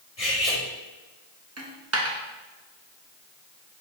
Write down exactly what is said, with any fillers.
(no speech)